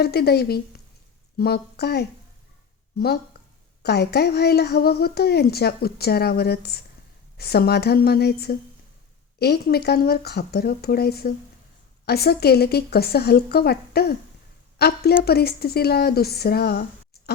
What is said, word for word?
ते दैवी. मग काय मग काय काय व्हायला हवं होतं यांच्या उच्चारावरच. समाधान मानायचं, एकमेकांवर खापरं फोडायचं. असं केलं की कसं हलकं वाटतं. आपल्या परिस्थितीला दुसरा